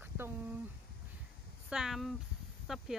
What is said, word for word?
ตรงสามสับเพีย